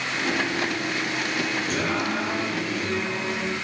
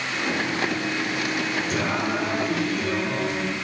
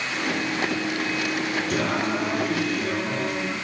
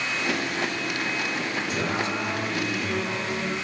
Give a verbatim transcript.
(no speech)